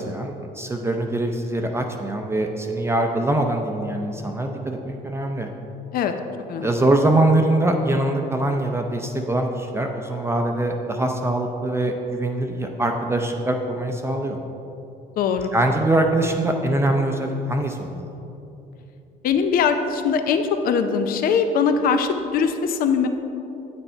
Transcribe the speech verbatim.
Mesela sırlarını gereksiz yere açmayan ve seni yargılamadan dinleyen insanlara dikkat etmek önemli. Evet, çok Eee, önemli. zor zamanlarında yanında kalan ya da destek olan kişiler uzun vadede daha sağlıklı ve güvenilir ya arkadaşlıklar kurmayı sağlıyor. Doğru. Sence bir arkadaşında en önemli özellik hangisi olur? Benim bir arkadaşımda en çok aradığım şey bana karşı dürüst ve samimi.